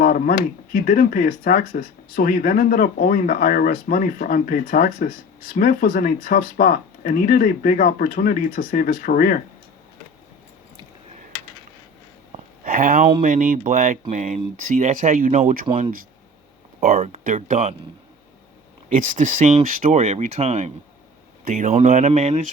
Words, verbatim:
a lot of money. He didn't pay his taxes, so he then ended up owing the I R S money for unpaid taxes. Smith was in a tough spot and needed a big opportunity to save his career. How many black men, see, that's how you know which ones are, they're done. It's the same story every time. They don't know how to manage